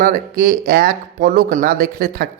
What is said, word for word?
আপনাকে এক পলক না দেখলে থাকতে